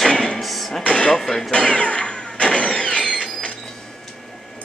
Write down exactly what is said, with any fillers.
Jeez, I could go for a jump.